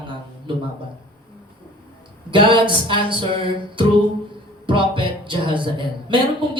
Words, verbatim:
lumaban. God's answer through Prophet Jahaziel. Meron pong